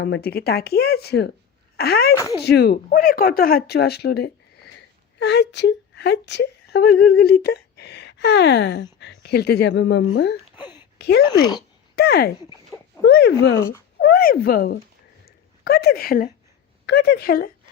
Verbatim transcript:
আমার দিকে তাকিয়ে আছো? হাঁচু, ওরে কত হাঁচু আসলো রে। হাঁচু হাঁচু আমার গুলগুলিটা। হ্যাঁ, খেলতে যাবে মাম্মা? খেলবে তাই? ওরে বাবা, ওরে বাবা, কত খেলা, কত খেলা।